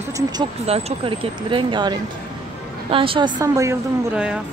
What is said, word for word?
Çünkü çok güzel, çok hareketli, rengarenk. Ben şahsen bayıldım buraya.